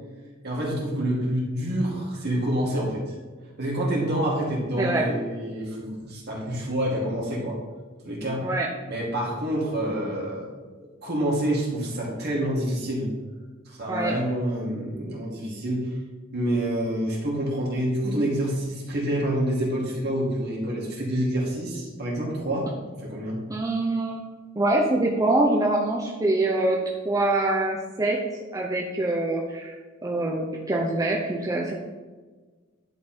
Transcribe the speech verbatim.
Et en fait, je trouve que le plus dur, c'est de commencer, en fait. Parce que quand tu es dedans, après tu es C'est dedans vrai. et il faut si tu as plus le choix, tu as commencé, quoi, dans tous les cas. Ouais. Mais par contre, heu, commencer, je trouve ça tellement difficile. Je trouve ça Ouais. vraiment, hem, vraiment difficile. Mais heu, je peux comprendre et du coup, ton exercice préféré, par exemple, des épaules, tu fais quoi comme pour les épaules? Est-ce que tu fais deux exercices, par exemple, trois? Tu fais combien? Mmh, ouais, ça dépend. Généralement, je fais, heu, trois sets avec, heu heu, quinze reps, donc ça ça